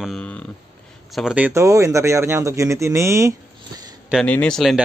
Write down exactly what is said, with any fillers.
Seperti itu interiornya untuk unit ini. Dan ini selendang